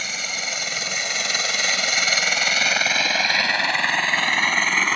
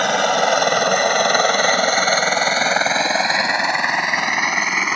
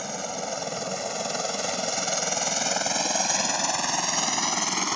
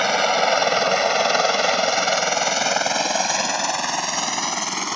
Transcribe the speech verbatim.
(no speech)